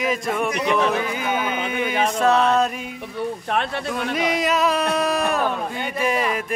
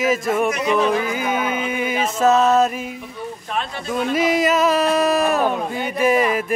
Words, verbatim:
ये जो कोई सारी दुनिया भी दे दे।